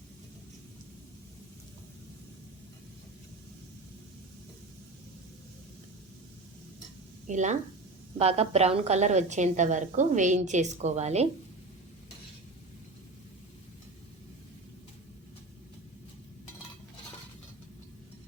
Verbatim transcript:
ఇలా బాగా brown colour వచ్చేంత వరకు వేయించేసుకోవాలి.